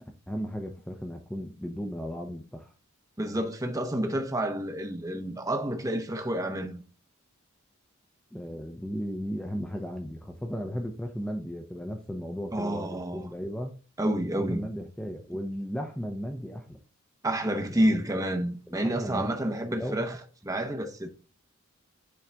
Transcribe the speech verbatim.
اهم حاجه في الفراخ انها تكون بتدوب من على العظم بتاعها. بالظبط، فانت اصلا بترفع ال- ال- العظم تلاقي الفراخ وقع منها. آه، دي دي اهم حاجه عندي، خاصه انا بحب الفراخ المندي تبقى نفس الموضوع كده، واحده تكون اه، دايبه. قوي الفراخ قوي. المندي حكايه، واللحمه المندي احلى. احلى بكتير كمان، مع اني اللحمه اصلا عامه المندي بحب لو الفراخ في العادي، بس